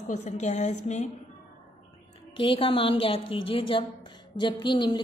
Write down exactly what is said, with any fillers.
question क्या है इसमें, के का मान ज्ञात कीजिए जब जबकि निम्नलिखित